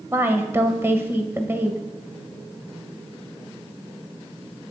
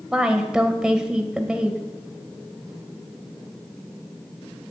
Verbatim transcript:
Why don't they feed the babe?